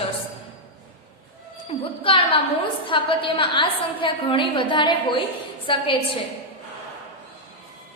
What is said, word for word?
ભૂતકાળમાં મૂળ સ્થાપત્યમાં આ સંખ્યા ઘણી વધારે હોઈ શકે છે.